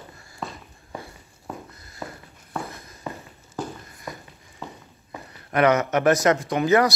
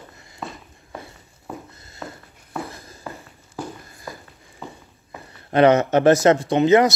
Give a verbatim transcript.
Alors, ah bah ça tombe bien.